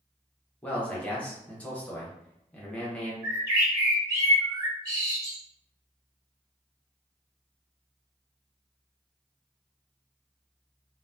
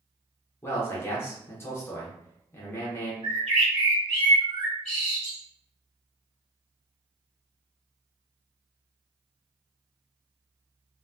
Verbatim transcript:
Wells, I guess, and Tolstoy, and a man named...